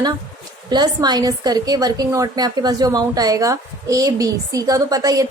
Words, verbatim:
ना, plus minus करके working note में आपके पास जो अमाउंट आएगा ए बी सी का तो पता ही है